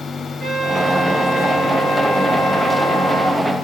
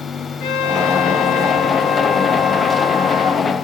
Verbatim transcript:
(no speech)